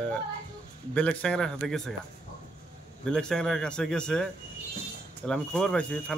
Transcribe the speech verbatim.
বেলেগ স্যাংরার হাতে গেছে গা বেলেগ স্যাংরার কাছে গেছে তাহলে আমি খবর পাইছি